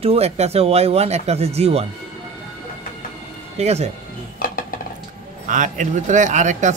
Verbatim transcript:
Two, একটা আছে Y one, একটা আছে জি ওয়ান, ঠিক আছে। আর এর ভিতরে আর একটা